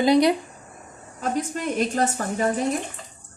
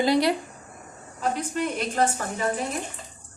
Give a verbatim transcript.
लेंगे। अब इसमें एक गिलास पानी डाल देंगे।